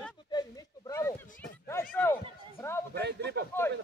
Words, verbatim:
Bravo! Daj, Teo! Bravo! Daj, dribble!